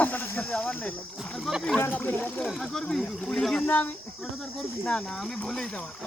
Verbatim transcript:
না না আমি বলেই যাওয়া